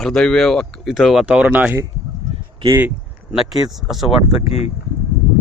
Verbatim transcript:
भरदव्य इथं वातावरण आहे की नक्कीच असं वाटतं की